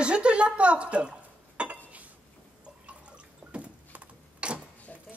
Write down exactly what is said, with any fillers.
Je te l'apporte.